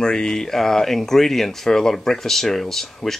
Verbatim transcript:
Uh, ingredient for a lot of breakfast cereals, which